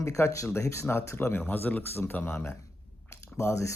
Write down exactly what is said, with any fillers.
birkaç yılda hepsini hatırlamıyorum. Hazırlıksızım tamamen. Bazı